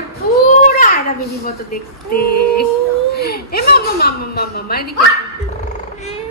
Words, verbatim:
পুরো আয়রা বেবির মতো দেখতে। এ মামা মামা মামা এদিকে